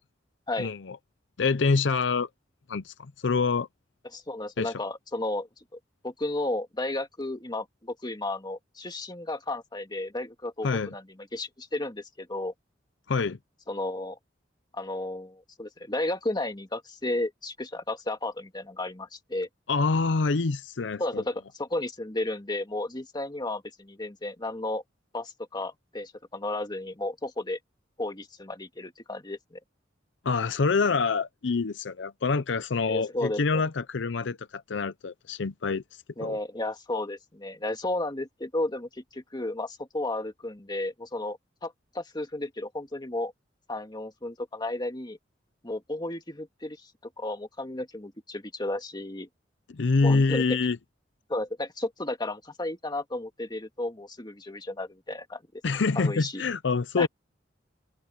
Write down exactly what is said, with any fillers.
はい。もう、で、電車なんですかそれは、そうなんですよ。あれでしょ。なんか、その、ちょっと、僕の大学、今、僕今、あの、出身が関西で、大学がはい、東北なんで、今、下宿してるんですけど、はい、その、あの、そうですね、大学内に学生宿舎、学生アパートみたいなのがありまして、ああ、いいっすね、そうなんですよ。だからそれは。そこに住んでるんで、もう実際には別に全然何のバスとか電車とか乗らずに、もう徒歩で講義室まで行けるって感じですね。ああ、それならいいですよね。やっぱなんかそえーの、雪のそうです。中車でとかってなるとやっぱ心配ですけね、ど。いや、そうですね。だそうなんですけど、でも結局、まあ、外は歩くんで、もうその、たった数分ですけど、本当にもうさん、よんぷんとかの間に、もう大雪降ってる日とかはもう髪の毛もびちょびちょだし、もう本当に、ええ そうなんですよ。なんかちょっとだからもう傘いいかなと思って出ると、もうすぐびちょびちょになるみたいな感じですね。寒いし。あ、そう。